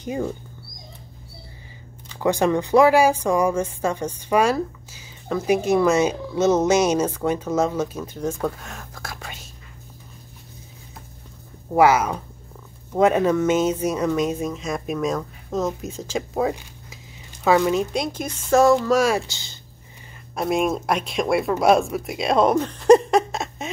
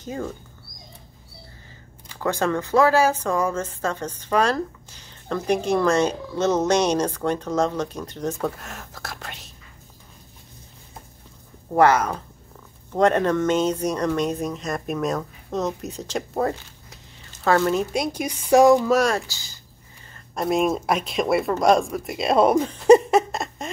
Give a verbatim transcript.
Cute. Of course, I'm in Florida, so all this stuff is fun. I'm thinking my little Lane is going to love looking through this book. Look how pretty. Wow. What an amazing, amazing Happy Mail. A little piece of chipboard. Harmony, thank you so much. I mean, I can't wait for my husband to get home.